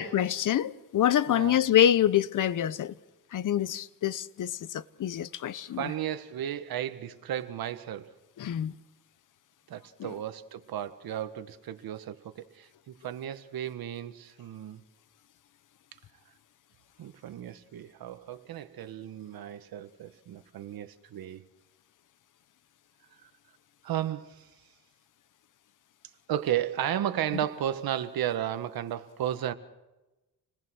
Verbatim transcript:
Question. What's the funniest way you describe yourself? I think this this this is the easiest question. Funniest way I describe myself. That's the worst part. You have to describe yourself. Okay. In funniest way means hmm, in funniest way. How how can I tell myself as in the funniest way? Um. Okay. I am a kind of personality, or I am a kind of person